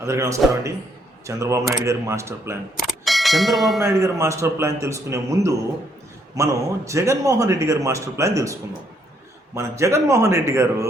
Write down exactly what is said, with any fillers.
అందరికీ నమస్కారం అండి. చంద్రబాబు నాయుడు గారి మాస్టర్ ప్లాన్ చంద్రబాబు నాయుడు గారి మాస్టర్ ప్లాన్ తెలుసుకునే ముందు మనం జగన్మోహన్ రెడ్డి గారి మాస్టర్ ప్లాన్ తెలుసుకుందాం. మన జగన్మోహన్ రెడ్డి గారు